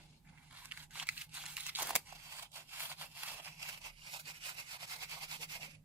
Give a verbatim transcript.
(no speech)